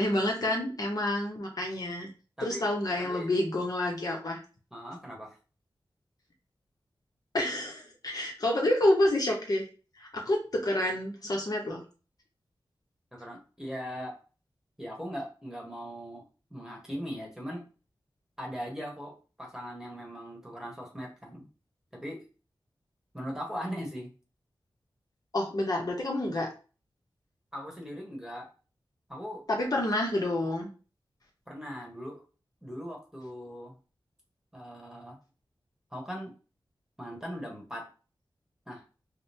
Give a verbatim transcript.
Aneh banget kan? Emang, makanya. Terus Tapi tahu nggak yang lebih tapi gong lagi apa? heeh, kenapa? Kalau tapi kamu pasti shock deh. Aku tukeran sosmed loh. Tukeran ya ya aku nggak nggak mau menghakimi ya, cuman ada aja kok pasangan yang memang tukeran sosmed kan. Tapi menurut aku aneh sih. Oh, bentar. Berarti kamu nggak? Aku sendiri nggak. Aku Tapi pernah dong. pernah dulu dulu waktu eh aku kan mantan udah empat. Nah,